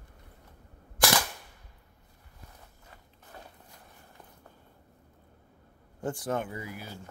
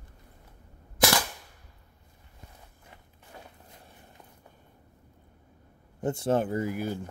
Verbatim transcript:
That's not very good.